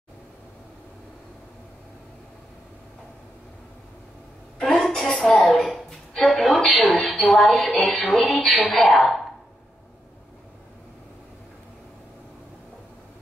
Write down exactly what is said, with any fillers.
Bluetooth mode. The Bluetooth device is ready to pair.